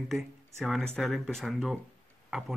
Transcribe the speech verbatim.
se van a estar empezando a poner